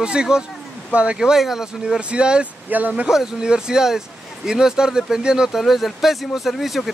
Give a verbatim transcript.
los hijos para que vayan a las universidades y a las mejores universidades y no estar dependiendo tal vez del pésimo servicio que